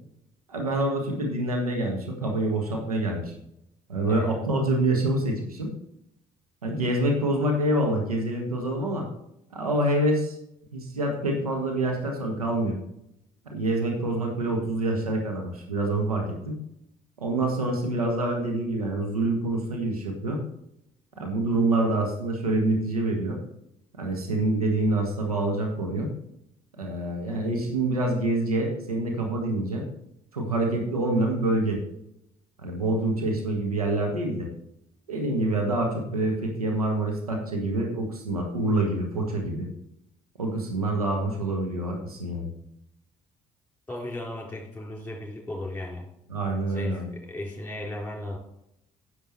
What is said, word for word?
Abi ben orada çünkü dinlenmeye gelmişim. Kafayı boşaltmaya gelmişim. Hani böyle aptalca bir yaşamı seçmişim. Hani gezmek tozmak eyvallah. Gezelim tozalım ama ya o heves hissiyat pek fazla bir yaştan sonra kalmıyor. Hani gezmek tozmak böyle otuzlu yaşlara kadarmış. Biraz onu fark ettim. Ondan sonrası biraz daha ben dediğim gibi yani zulüm konusuna giriş yapıyor. Yani bu durumlarda aslında şöyle bir netice veriyor. Yani senin dediğin aslında bağlayacak konuyu. Ee, yani eşinin biraz gezeceği, senin de kafa dinleyeceği, çok hareketli olmayan bir bölge. Hani Bodrum, Çeşme gibi yerler değildi. Dediğim gibi ya daha çok böyle Fethiye, Marmaris, Datça gibi o kısımlar, Urla gibi, Foça gibi. O kısımlar daha hoş olabiliyor, haklısın yani. Tabii canım, tek türlü sefillik olur yani. Aynen öyle Sen abi. eşini elemen lazım.